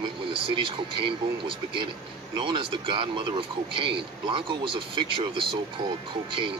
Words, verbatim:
when the city's cocaine boom was beginning. Known as the godmother of cocaine, Blanco was a fixture of the so-called cocaine